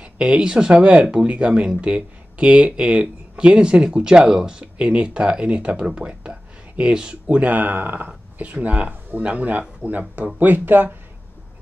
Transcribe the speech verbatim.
eh, hizo saber públicamente que eh, quieren ser escuchados en esta, en esta propuesta. Es una, es una, una, una, una propuesta